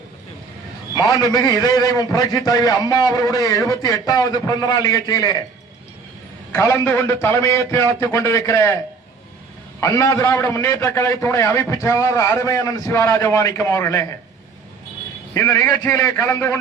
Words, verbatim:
மாண்புமிகு இதய தெய்வம் புரட்சி தலைவி அம்மா அவர்களுடைய எழுபத்தி எட்டாவது பிறந்த நாள் நிகழ்ச்சியிலே கலந்து கொண்டு தலைமையேற்று நடத்திக் கொண்டிருக்கிற அண்ணா திராவிட முன்னேற்ற கழகத்துடைய அமைப்பு செயலாளர் அருமை அண்ணன் சிவராஜ மாணிக்கம் அவர்களே, இந்த நிகழ்ச்சியிலே கலந்து கொண்டு